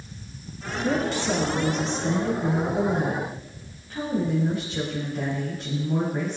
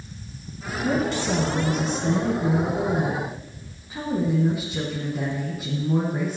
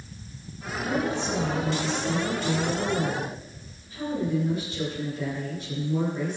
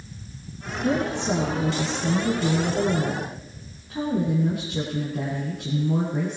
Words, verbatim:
Here also was a splendid room below, taller than most children of that age, and more graceful.